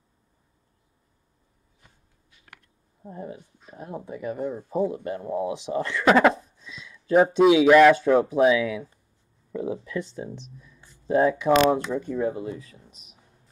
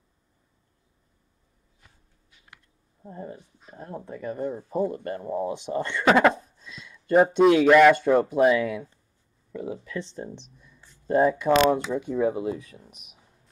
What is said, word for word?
I haven't, I don't think I've ever pulled a Ben Wallace autograph. Jeff Teague, Astro playing for the Pistons. Zach Collins, Rookie Revolutions.